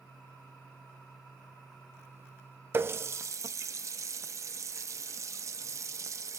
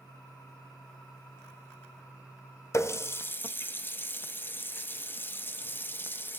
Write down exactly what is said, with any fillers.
(no speech)